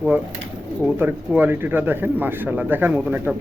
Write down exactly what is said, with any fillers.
কবুতরের কোয়ালিটিটা দেখেন, মাশাআল্লাহ দেখার মতন একটা